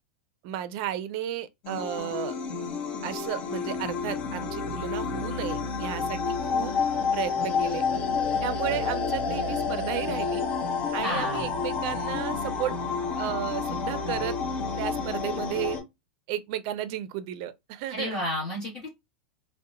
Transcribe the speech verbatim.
माझ्या आईने अ, असं म्हणजे अर्थात आमची तुलना होऊ नये यासाठी खूप प्रयत्न केले. त्यामुळे आमच्यात नेहमी स्पर्धाही राहिली आणि आम्ही हां. एकमेकांना सपोर्ट अ, सुद्धा करत त्या स्पर्धेमध्ये एकमेकांना जिंकू दिलं. अरे वाह! म्हणजे किती